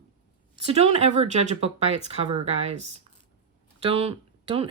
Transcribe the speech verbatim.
So don't ever judge a book by its cover, guys. Don't don't